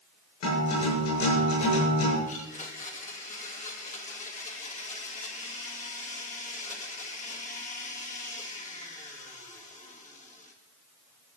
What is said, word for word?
(no speech)